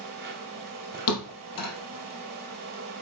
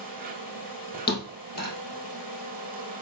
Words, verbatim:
(no speech)